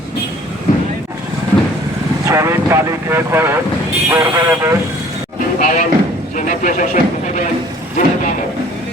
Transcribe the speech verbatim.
শ্রমিক মালিক এক হয়ে গর্ব হবে। আওয়ামী জেলা প্রশাসক মহোদয়